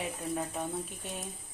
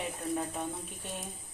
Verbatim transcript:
ആയിട്ടുണ്ട് കേട്ടോ. നോക്കിക്കേ.